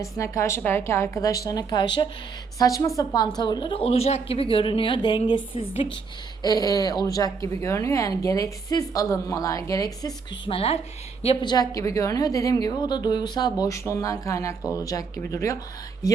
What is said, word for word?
karşı belki arkadaşlarına karşı saçma sapan tavırları olacak gibi görünüyor. Dengesizlik e, olacak gibi görünüyor. Yani gereksiz alınmalar, gereksiz küsmeler yapacak gibi görünüyor. Dediğim gibi o da duygusal boşluğundan kaynaklı olacak gibi duruyor.